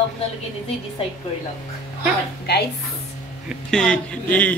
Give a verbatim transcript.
আপনালোকে নিজেই ডিসাইড কৰি লওক গাইস